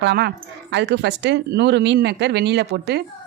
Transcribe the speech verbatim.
பார்க்கலாமா? அதுக்கு ஃபஸ்ட்டு நூறு மீன் மேக்கர் வெந்நீரில் போட்டு